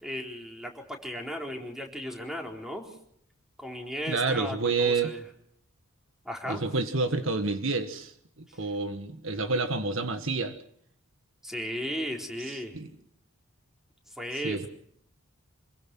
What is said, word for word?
el- la copa que ganaron, el mundial que ellos ganaron, ¿no? Con Claro, eso Iniesta, con todos. fue, eh, Ajá. eso fue el Sudáfrica dos mil diez, con, esa fue la famosa Masía. Sí, sí. Sí, Fue, sí,